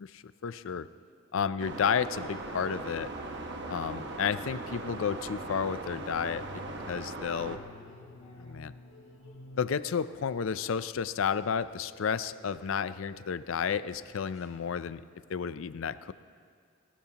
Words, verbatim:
For sure, for sure. Um, your diet's a big part of it. Um, and I think people go too far with their diet because they'll, oh man, they'll get to a point where they're so stressed out about it. The stress of not adhering to their diet is killing them more than if they would have eaten that cooked